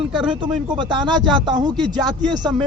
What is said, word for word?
कर रहे हैं तो मैं इनको बताना चाहता हूं कि जातीय सम्मेलन